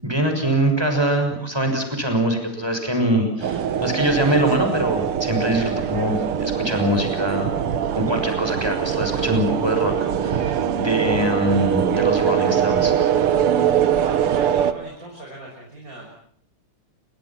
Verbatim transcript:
Bien, aquí en casa, justamente escuchando música. Tú sabes que a mí, no es que yo sea melómano, pero siempre disfruto como escuchar música con cualquier cosa que haga. Estoy escuchando un poco de rock, de, mm, de los Rolling Stones. Los Rolling Stones acá en Argentina